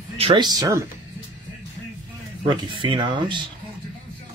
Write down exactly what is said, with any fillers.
Trey Sermon. Rookie Phenoms.